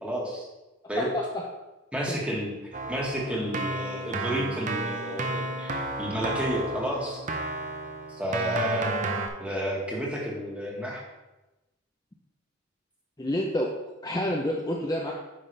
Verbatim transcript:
خلاص بقيت ماسك ال ماسك ال إبريق ال الملكية خلاص. ف ركبتك ال النحو. اللي أنت حالًا دلوقتي قُلته ده مع